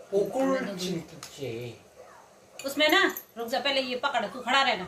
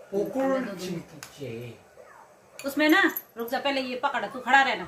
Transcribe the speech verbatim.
उसमें ना रुक जा, पहले ये पकड़, तू खड़ा रहना।